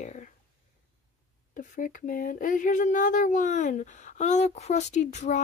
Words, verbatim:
There. The frick, man. And here's another one. Another crusty, dry